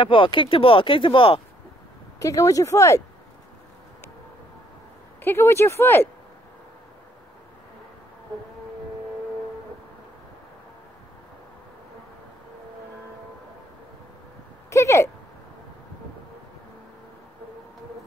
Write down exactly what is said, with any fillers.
Ball. Kick the ball. Kick the ball. Kick it with your foot. Kick it with your foot. Kick it.